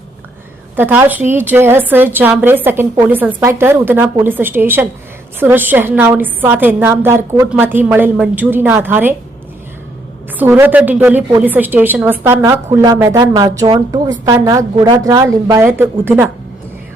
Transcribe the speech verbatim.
તથા Shri જયસ જાંબરે second police inspector Udhna police station Surat શહેરનાઓની સાથે નામદાર કોર્ટમાંથી મળેલ મંજૂરીના આધારે સુરત ડિંડોલી પોલીસ સ્ટેશન વિસ્તારના ખુલ્લા મેદાનમાં ઝોન ટુ વિસ્તારના ગોડાદરા લિંબાયત ઉધના